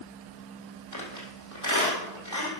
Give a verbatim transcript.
(no speech)